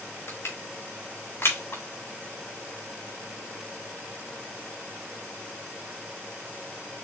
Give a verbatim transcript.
(no speech)